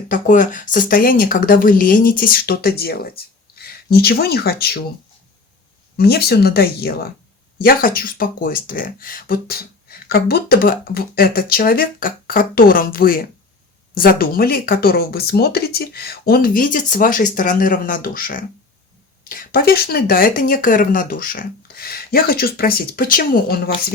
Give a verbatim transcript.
такое состояние, когда вы ленитесь что-то делать. Ничего не хочу. Мне все надоело. Я хочу спокойствия. Вот как будто бы этот человек, о котором вы задумали, которого вы смотрите, он видит с вашей стороны равнодушие. Повешенный, да, это некое равнодушие. Я хочу спросить, почему он вас